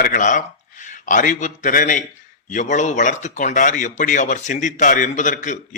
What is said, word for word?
அறிவு திறனை எவ்வளவு வளர்த்து கொண்டார், எப்படி அவர் சிந்தித்தார் என்பதற்கு